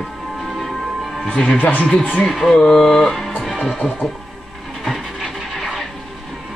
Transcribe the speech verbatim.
Je sais, je vais me faire shooter dessus. Euh... Cours, cours, cours, cours.